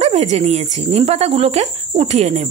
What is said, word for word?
ভেজে নিয়েছি। নিম পাতাগুলোকে উঠিয়ে নেব।